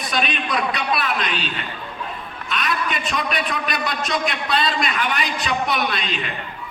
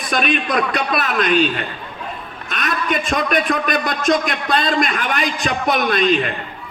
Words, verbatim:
शरीर पर कपड़ा नहीं है, आपके छोटे छोटे बच्चों के पैर में हवाई चप्पल नहीं है।